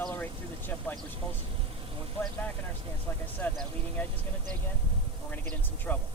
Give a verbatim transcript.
accelerate through the chip like we're supposed to. When we play it back in our stance, like I said, that leading edge is going to dig in, and we're going to get in some trouble.